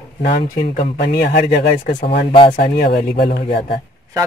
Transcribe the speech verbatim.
नामचीन कंपनी, हर जगह इसका सामान बआसानी अवेलेबल हो जाता है।